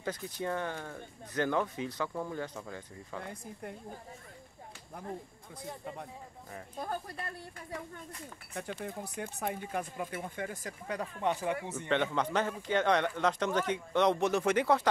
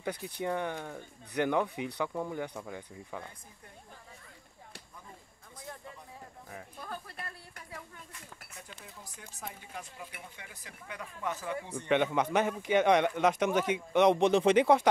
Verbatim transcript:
Parece que tinha dezenove filhos, só com uma mulher só, parece, eu ouvi falar. É, sim, tem. Lá no Francisco Trabalho. É. Vou cuidar ali e fazer um rangozinho. A tia Tonha, como sempre, saindo de casa para ter uma férias, sempre no pé da fumaça, lá cozinha. No pé da fumaça. Mas é porque, olha, nós estamos aqui, o bolo não foi nem encostado.